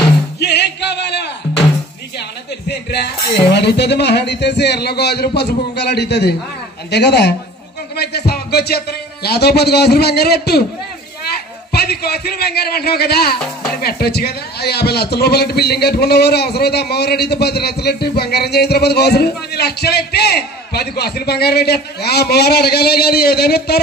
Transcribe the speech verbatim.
ఏం కావాలా నీకు ఏమన్నా తెలిసేంట్రా? ఏమడుగుతుంది మా అడిగితే చీరలో గాజులు పసుపు కుంకాలు అడుగుతుంది అంతే కదా. కుంకుమ అయితే సవగ్గొచ్చేస్తున్నాయి. యాదో పది గాజులు బంగారం పెట్టు. పది కోసులు బంగారం అంటావు కదా పెట్టవచ్చు కదా. యాభై లక్షల రూపాయలు బిల్డింగ్ కట్టుకున్నవారు అవసరం అయితే అమ్మవారు అడిగితే పది లక్షలు ఎట్టి బంగారం చేయించిన పది కోసులు పది లక్షలు ఎట్టి పది కోసులు బంగారం పెట్టి అమ్మవారు అడగాలే కానీ ఏదైనా ఇస్తారు.